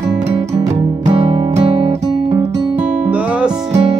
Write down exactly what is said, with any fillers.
Nasce